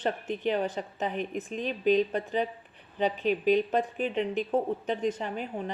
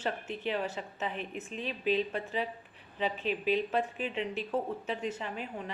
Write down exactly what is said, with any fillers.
शक्ति की आवश्यकता है, इसलिए बेलपत्र रखें। बेलपत्र की डंडी को उत्तर दिशा में होना